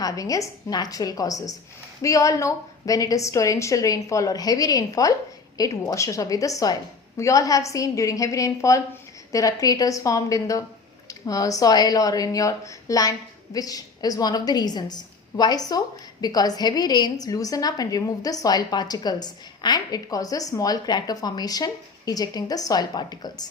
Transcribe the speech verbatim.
having is natural causes. We all know when it is torrential rainfall or heavy rainfall, it washes away the soil. We all have seen during heavy rainfall, there are craters formed in the uh, soil or in your land, which is one of the reasons. Why so? Because heavy rains loosen up and remove the soil particles, and it causes small crater formation, ejecting the soil particles.